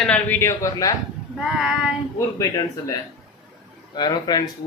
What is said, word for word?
நாள் வீடியோக்கு வரல. பை. ஊருக்கு போயிட்டு வந்து சொல்லு. வரோம் ஃப்ரெண்ட்ஸ்.